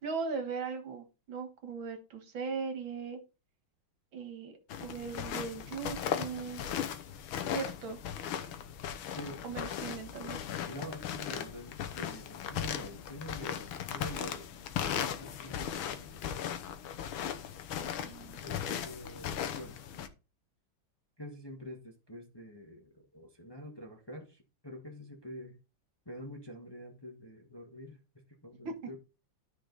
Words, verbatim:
luego de ver algo, ¿no? Como ver tu serie, eh, o ver video en YouTube, esto, o me estoy inventando. Casi siempre es después de o cenar o trabajar, pero casi siempre me da mucha hambre antes de dormir. Es que cuando estoy